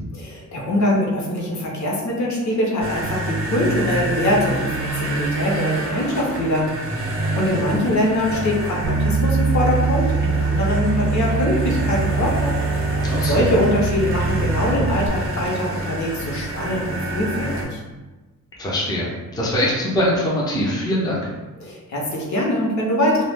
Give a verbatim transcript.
Der Umgang mit öffentlichen Verkehrsmitteln spiegelt halt einfach die kulturellen Werte wie Flexibilität oder Gemeinschaft wider. Und in manchen Ländern steht Pragmatismus im Vordergrund, in anderen dann eher Pünktlichkeit und Ordnung. Und solche Unterschiede machen genau den Alltag Alltag unterwegs so spannend und vielfältig. Verstehe. Das war echt super informativ. Vielen Dank. Herzlich gerne und wenn du weiter